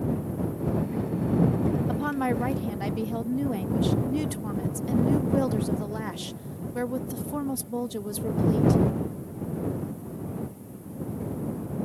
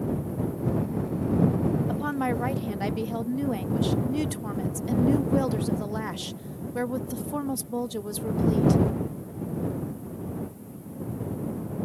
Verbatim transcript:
Upon my right hand I beheld new anguish, new torments, and new wilders of the lash, wherewith the foremost Bolgia was replete.